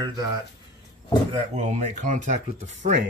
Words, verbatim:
that that will make contact with the frame.